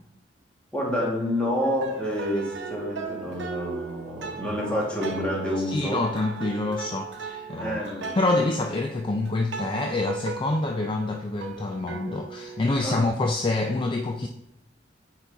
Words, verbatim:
Guarda, no, eh, sinceramente non, non ne faccio un grande Sì, no, uso. tranquillo, lo so. Eh, Eh, però devi sapere che comunque il tè è la seconda bevanda più bevuta al mondo e noi siamo ah, forse uno dei pochi